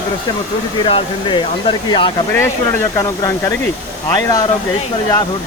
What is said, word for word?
దృశ్యము చూసి తీరాల్సిందే. అందరికీ ఆ కపిలేశ్వరుడి యొక్క అనుగ్రహం కలిగి ఆయురారోగ్య ఐశ్వర్యాభివృద్ధి